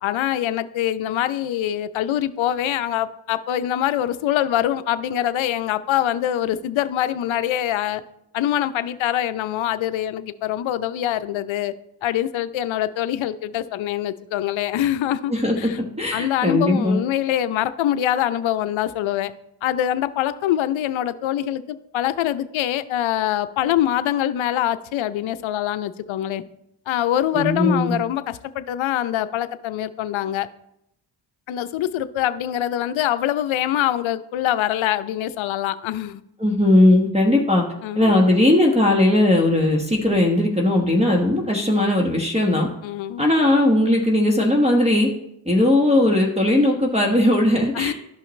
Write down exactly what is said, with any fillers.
ஆனா, எனக்கு இந்த மாரி கல்லூரி போவேன். அங்க அப் அப்ப இந்த மாரி ஒரு சூழல் வரும் அப்படிங்கிறத எங்க அப்பா வந்து ஒரு சித்தர் மாரி முன்னாடியே அ அனுமானம் பண்ணிட்டாரோ என்னமோ! அது ஒரு எனக்கு இப்ப ரொம்ப உதவியா இருந்தது. அப்படின்னு சொல்லிட்டு என்னோட தோழிகள் கிட்ட சொன்னேன்னு வச்சுக்கோங்களேன். அந்த அனுபவம் கண்டிப்பா. உண்மையிலேயே மறக்க முடியாத அனுபவம் தான் சொல்லுவேன். அது அந்த பழக்கம் வந்து என்னோட தோழிகளுக்கு பழகுறதுக்கே அ பல மாதங்கள் மேல ஆச்சு அப்டின்னே சொல்லலாம்னு வச்சுக்கோங்களேன். அ ஒரு வருடம் அவங்க ம். ரொம்ப கஷ்டப்பட்டு தான் அந்த பழக்கத்த மேற்கொண்டாங்க. அந்த சுறுசுறுப்பு அப்படிங்கிறது வந்து அவ்வளவு வேகமா அவங்களுக்குள்ள வரல அப்டின்னே சொல்லலாம். ம்ஹ்ம். கண்டிப்பா. அ, ஏன்னா திடீர்னு காலையில ஒரு சீக்கிரம் எந்திரிக்கணும் அப்டின்னா, அது ரொம்ப கஷ்டமான ஒரு விஷயம் தான். ம். ஆனா, உங்களுக்கு நீங்க சொன்ன மாதிரி, ஏதோ ஒரு தொலைநோக்கு பார்வையோட